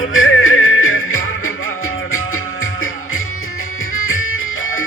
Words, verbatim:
(no speech)